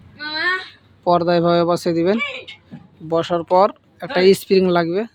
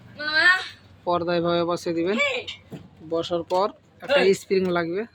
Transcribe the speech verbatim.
পর্দা এভাবে বসিয়ে দিবেন। বসার পর একটা স্প্রিং লাগবে।